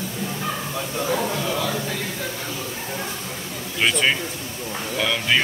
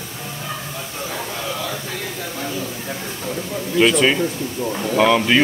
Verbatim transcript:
J T, um, do you